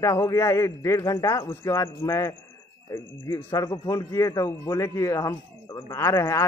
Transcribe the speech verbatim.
हो गया एक डेढ़ घंटा। उसके बाद मैं सर को फ़ोन किए तो बोले कि हम आ रहे हैं।